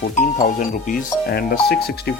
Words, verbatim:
fourteen thousand rupees and the six sixty-four